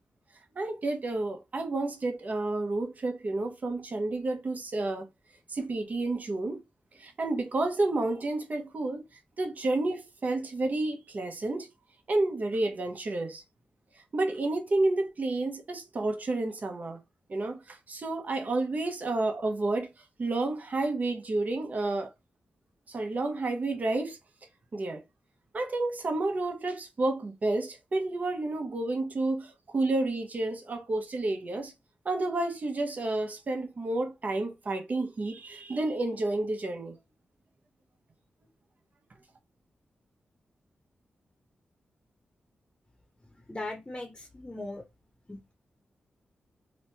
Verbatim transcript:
I did. Uh, I once did a road trip, you know, from Chandigarh to uh, C P T in June, and because the mountains were cool, the journey felt very pleasant and very adventurous. But anything in the plains is torture in summer, you know. So I always uh, avoid long highway during uh, sorry long highway drives there. I think summer road trips work best when you are you know going to cooler regions or coastal areas. Otherwise, you just uh, spend more time fighting heat than enjoying the journey. That makes more